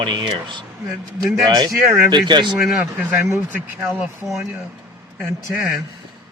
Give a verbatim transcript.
twenty years. The, the next right? year, everything because, went up because I moved to California and ten.